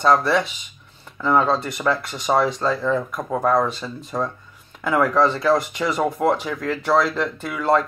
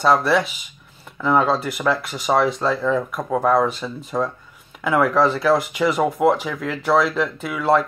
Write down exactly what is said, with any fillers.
to have this, and then I've got to do some exercise later, a couple of hours into it. Anyway guys and girls, cheers all for watching. If you enjoyed it, do like